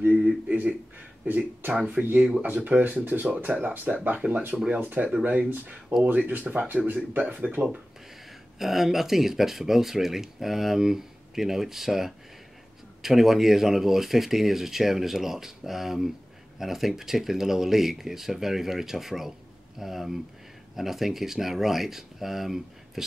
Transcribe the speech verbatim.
You, is it is it time for you as a person to sort of take that step back and let somebody else take the reins, or was it just the fact that was it better for the club? Um, I think it's better for both, really. Um, you know, it's uh, twenty-one years on a board, fifteen years as chairman is a lot, um, and I think particularly in the lower league, it's a very very tough role, um, and I think it's now right um, for